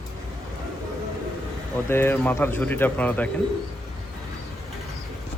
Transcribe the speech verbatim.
ওদের মাথার ঝুঁটিটা আপনারা দেখেন।